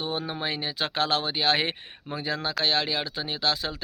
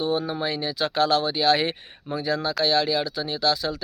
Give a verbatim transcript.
दोन महिन्याचा कालावधी आहे. मग ज्यांना काही अडी अडचण येत असेल